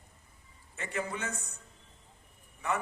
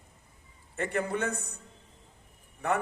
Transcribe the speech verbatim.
एक एम्बुलेंस